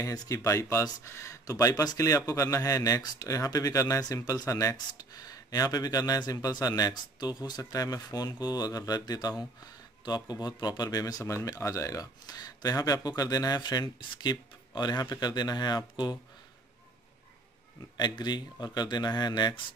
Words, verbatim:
हैं इसकी बाईपास। तो बाईपास के लिए आपको करना है नेक्स्ट, यहाँ पे भी करना है सिंपल सा नेक्स्ट, यहाँ पे भी करना है सिंपल सा नेक्स्ट। तो हो सकता है मैं फ़ोन को अगर रख देता हूँ तो आपको बहुत प्रॉपर वे में समझ में आ जाएगा। तो यहाँ पे आपको कर देना है फ्रेंड स्किप, और यहाँ पे कर देना है आपको एग्री, और कर देना है नेक्स्ट,